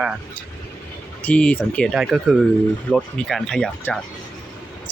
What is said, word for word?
ที่สังเกตได้ก็คือรถมีการขยับจาก